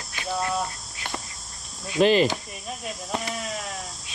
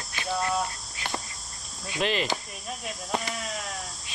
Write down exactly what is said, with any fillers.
Đi.